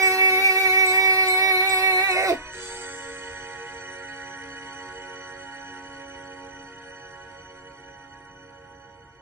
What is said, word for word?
(no speech)